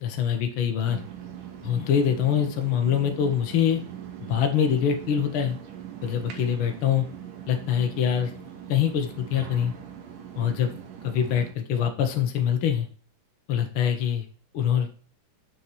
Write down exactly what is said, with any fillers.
जैसे मैं भी कई बार होते ही देता हूँ इन सब मामलों में तो मुझे बाद में रिग्रेट फ़ील होता है। तो जब अकेले बैठता हूँ लगता है कि यार कहीं कुछ गलतियाँ करी और जब कभी बैठ कर के वापस उनसे मिलते हैं तो लगता है कि उन्होंने